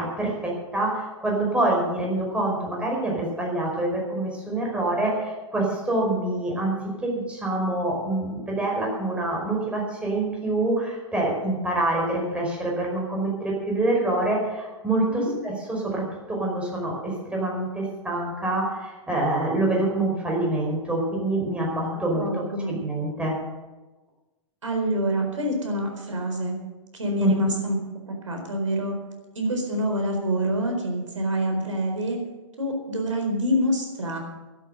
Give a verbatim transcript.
perfetta, quando poi mi rendo conto magari di aver sbagliato, di aver commesso un errore, questo mi anziché diciamo, mhmm, vederla come una motivazione in più per imparare, per crescere, per non commettere più l'errore, molto Mh-mh. spesso, soprattutto quando sono estremamente stanca, ehm, lo vedo come un fallimento, quindi mi abbatto molto D'accordo. facilmente. Allora, tu hai detto una frase che mi è Mh-mh. rimasta molto attaccata, ovvero in questo nuovo lavoro che inizierai a breve, tu dovrai dimostrare.